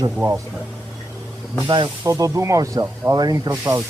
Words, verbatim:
Дуже класно. Не знаю, хто додумався, але він красавчик.